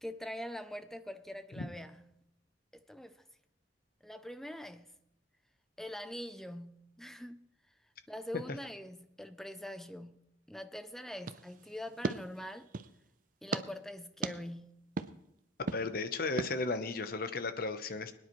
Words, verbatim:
que trae a la muerte a cualquiera que la vea. Está muy fácil. La primera es el anillo. La segunda es el presagio. La tercera es actividad paranormal. Y la cuarta es scary. A ver, de hecho debe ser el anillo, solo que la traducción es